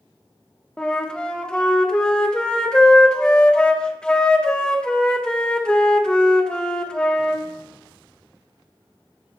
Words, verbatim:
(no speech)